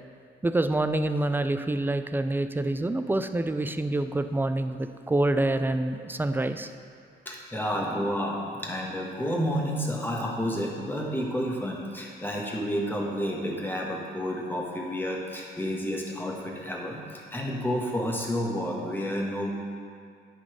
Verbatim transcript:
because morning in Manali feel like uh, nature is, you know, personally wishing you good morning with cold air and sunrise. Yeah, Goa. And uh, Goa mornings are opposite but equally fun. Like you wake up late, grab a cold coffee, wear craziest outfit ever, and go for a slow walk where no